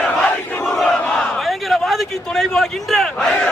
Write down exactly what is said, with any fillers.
பயங்கரவாதிக்கு துணை போகின்ற